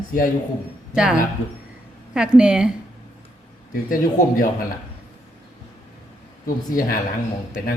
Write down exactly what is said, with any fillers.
เสียอยู่คุ้มจ้าคักแน่ถึงจะอยู่คุ้มเดียวกันล่ะจุ่มสี่หาหลังมองไปนั่ง